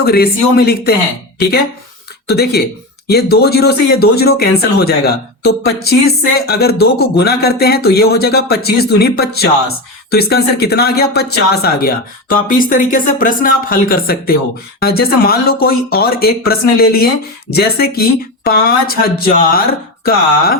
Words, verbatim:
लोग रेशियो में लिखते हैं, ठीक है। तो देखिए ये दो जीरो से ये दो जीरो कैंसिल हो जाएगा, तो पच्चीस से अगर दो को गुना करते हैं तो ये हो जाएगा पच्चीस दूनी पचास, तो इसका आंसर कितना आ गया, पचास आ गया। तो आप इस तरीके से प्रश्न आप हल कर सकते हो। जैसे मान लो कोई और एक प्रश्न ले लिए, जैसे कि पांच हजार का